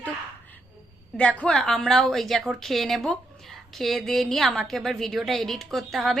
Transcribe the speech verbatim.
তো দেখো আমরাও এই যে এখন খেয়ে নেব, খেয়ে দিয়ে নিয়ে আমাকে এবার ভিডিওটা এডিট করতে হবে।